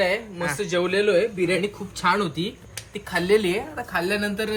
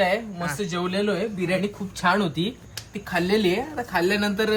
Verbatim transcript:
मस्त जेवलेलो आहे. बिर्याणी खूप छान होती, ती खाल्लेली आहे. आता खाल्ल्यानंतर